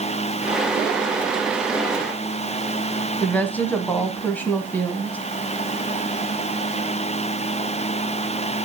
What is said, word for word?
Divested of all personal feelings.